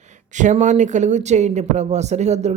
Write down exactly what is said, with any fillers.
క్షేమాన్ని కలుగు చేయండి ప్రభా. సరిహద్దులు